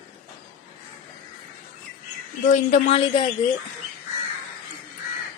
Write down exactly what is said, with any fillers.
இதோ இந்த மாலி தான் அது.